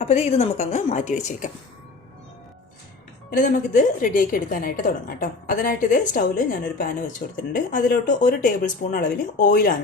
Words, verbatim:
അപ്പോൾ ഇത് നമുക്കങ്ങ് മാറ്റി വെച്ചേക്കാം. ഇനി നമുക്കിത് റെഡിയാക്കി എടുക്കാനായിട്ട് തുടങ്ങാം കേട്ടോ. അതിനായിട്ട് ഇത് സ്റ്റൗവിൽ ഞാനൊരു പാന് വെച്ച് കൊടുത്തിട്ടുണ്ട്. അതിലോട്ട് ഒരു ടേബിൾ സ്പൂൺ അളവിൽ ഓയിലാണ്